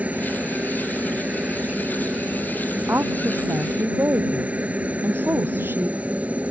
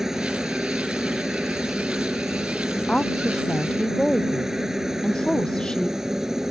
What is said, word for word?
After the fair he rode with, and forth she